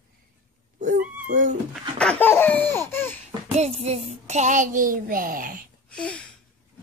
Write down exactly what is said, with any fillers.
Woo, woo. This is Teddy Bear.